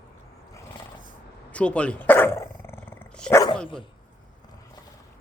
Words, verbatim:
줘 빨리. 십팔 번.